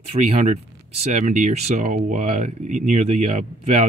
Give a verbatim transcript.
three hundred seventy or so uh, near the uh, value.